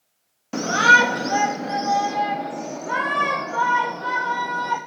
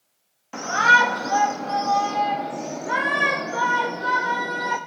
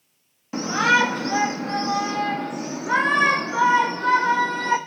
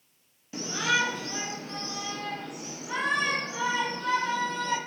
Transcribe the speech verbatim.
(no speech)